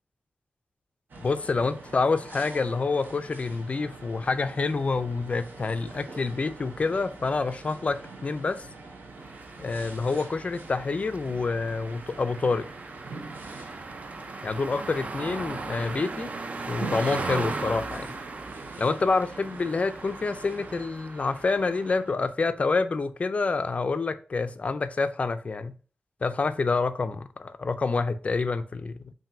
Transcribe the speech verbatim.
بص، لو انت عاوز حاجة اللي هو كشري نضيف وحاجة حلوة وزي بتاع الأكل البيتي وكده، فأنا أرشح لك اتنين بس. آه، اللي هو كشري التحرير و- وأبو طارق. يعني دول أكتر اتنين آه، بيتي، وطعمهم حلو الصراحة يعني. لو انت بقى بتحب اللي هي تكون فيها سنة العفانة دي، اللي هي بتبقى فيها توابل وكده، هقول لك آه، عندك سيد حنفي يعني. سيد حنفي ده رقم رقم واحد تقريبا في